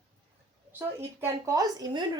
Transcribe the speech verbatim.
So it can cause immune